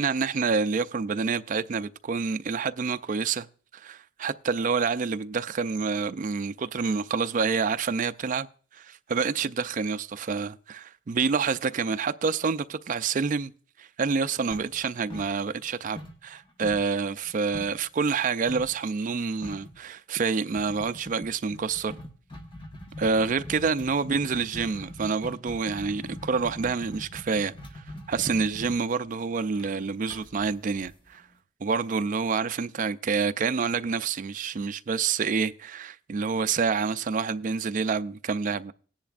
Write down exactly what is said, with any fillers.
ان احنا اللياقة البدنية بتاعتنا بتكون الى حد ما كويسة. حتى اللي هو العيال اللي بتدخن م- من كتر من خلاص بقى هي عارفة ان هي بتلعب، فبقتش تدخن يا اسطى. ف بيلاحظ ده كمان حتى يا اسطى وانت بتطلع السلم. قال لي يا اسطى انا ما بقتش انهج، ما بقتش اتعب. آه في في كل حاجة. قال لي بصحى من النوم فايق، ما بقعدش بقى جسمي مكسر. آه غير كده ان هو بينزل الجيم، فانا برضو يعني الكرة لوحدها مش مش كفاية. حاسس ان الجيم برضو هو اللي اللي بيظبط معايا الدنيا. وبرضه اللي هو عارف انت ك... كأنه علاج نفسي، مش مش بس ايه اللي هو ساعة مثلا واحد بينزل يلعب كام لعبة.